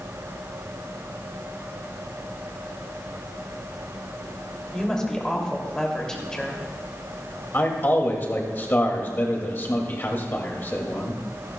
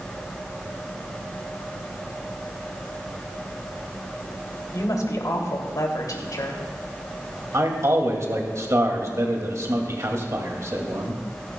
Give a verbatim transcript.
You must be awful clever, teacher. I always like the stars better than a smoky house fire, said one.